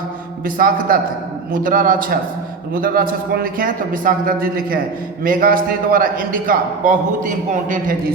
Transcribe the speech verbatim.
विशाख दत्त मुद्रा राक्षस, मुद्रा राक्षस कौन लिखे हैं तो विशाख दत्त जी लिखे हैं। मेगा स्त्री द्वारा इंडिका बहुत इंपॉर्टेंट है जी,